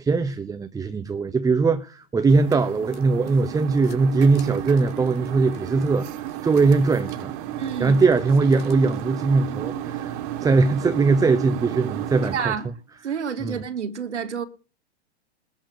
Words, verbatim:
天时间的迪士尼周围，就比如说我第一天到了，我那我我先去什么迪士尼小镇啊，包括您说这比斯特周围先转一圈，然后第二天我仰我仰出镜头，再再那个再进迪士尼，再买快通。所以我就觉得你住在周